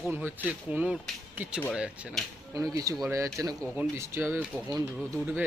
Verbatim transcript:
কখন হচ্ছে কোনো কিচ্ছু বলা যাচ্ছে না, কোনো কিছু বলা যাচ্ছে না। কখন বৃষ্টি হবে, কখন রোদ উঠবে।